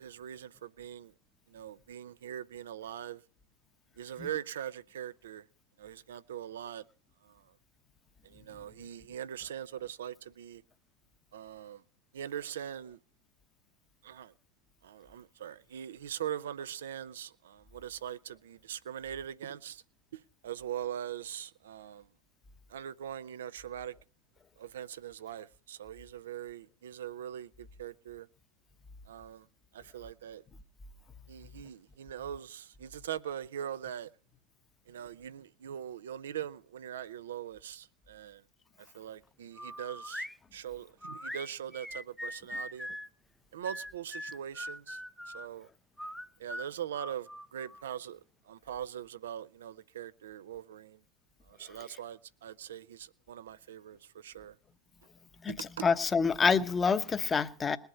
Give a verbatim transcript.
his reason for being, you know, being here, being alive. He's a very tragic character. You know, he's gone through a lot, um, and you know, he, he understands what it's like to be. Um, he understands. Uh, I'm sorry. He he sort of understands um, what it's like to be discriminated against, as well as um, undergoing, you know, traumatic events in his life. So he's a very he's a really good character. Um, I feel like that he, he he knows he's the type of hero that you know you you'll you'll need him when you're at your lowest, and I feel like he, he does show he does show that type of personality in multiple situations. So yeah, there's a lot of great posi- um, positives about you know the character Wolverine. Uh, so that's why I'd, I'd say he's one of my favorites for sure. That's awesome. I love the fact that